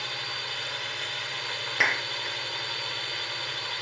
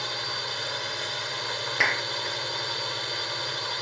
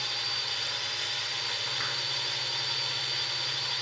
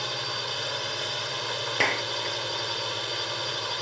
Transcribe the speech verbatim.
(no speech)